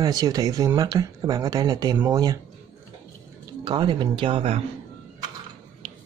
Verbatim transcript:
Siêu thị Vinmart á, các bạn có thể là tìm mua nha, có thì mình cho vào.